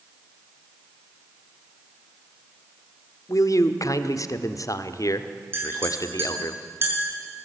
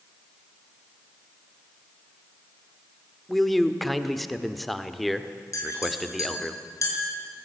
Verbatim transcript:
"Will you kindly step inside here?" requested the elder.